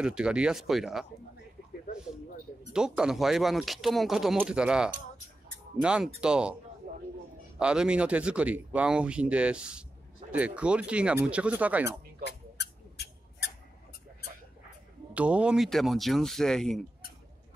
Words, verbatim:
っていうかリアスポイラー、どっかのファイバーのキットもんかと思ってたら、なんとアルミの手作りワンオフ品です。でクオリティがむちゃくちゃ高いの。どう見ても純正品。